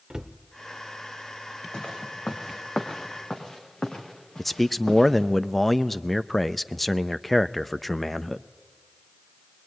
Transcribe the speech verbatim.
It speaks more than would volumes of mere praise concerning their character for true manhood.